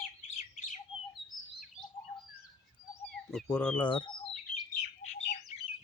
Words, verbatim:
উপরওয়ালার